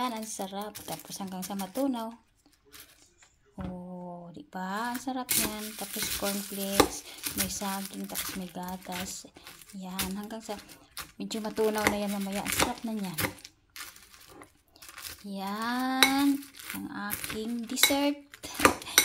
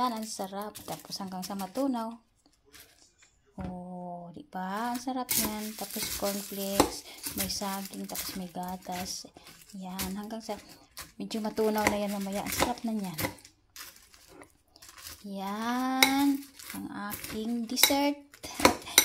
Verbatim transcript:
Ang sarap. Tapos hanggang sa matunaw. Oh, di ba? Ang sarap niyan. Tapos cornflakes, may saging, tapos may gatas. Yan, hanggang sa medyo matunaw na yan mamaya. Ang sarap na niyan. Yan, ang aking dessert.